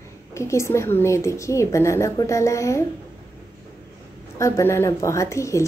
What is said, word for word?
क्योंकि इसमें हमने देखिए बनाना को डाला है और बनाना बहुत ही हेल्दी